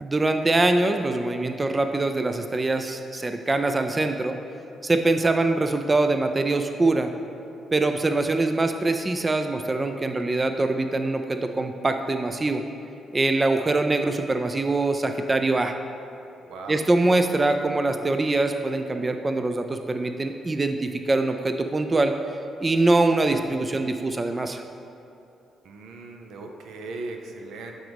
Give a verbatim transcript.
Durante años, los movimientos rápidos de las estrellas cercanas al centro se pensaban resultado de materia oscura, pero observaciones más precisas mostraron que en realidad orbitan un objeto compacto y masivo, el agujero negro supermasivo Sagitario A. Wow. Esto muestra cómo las teorías pueden cambiar cuando los datos permiten identificar un objeto puntual y no una distribución difusa de masa. Mm, ok, excelente.